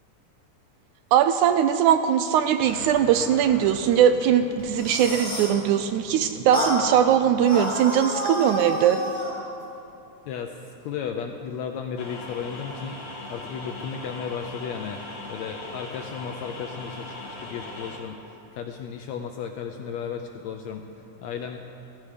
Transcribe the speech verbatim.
Abi senle ne zaman konuşsam ya bilgisayarın başındayım diyorsun ya film dizi bir şeyler izliyorum diyorsun. Hiç ben senin dışarıda olduğunu duymuyorum. Senin canın sıkılmıyor mu evde? Ya sıkılıyor. Ben yıllardan beri bilgisayar oynadığım için artık bir bıkkınlık gelmeye başladı yani. Böyle arkadaşlarım olsa arkadaşlarımla dışarı çıkıp gezip dolaşıyorum. Kardeşimin işi olmasa kardeşimle beraber çıkıp dolaşıyorum. Ailem